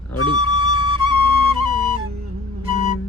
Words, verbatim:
അവിടെ